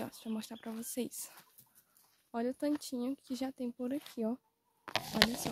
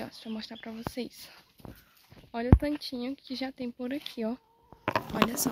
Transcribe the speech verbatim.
ó, deixa eu mostrar pra vocês. Olha o tantinho que já tem por aqui, ó. Olha só.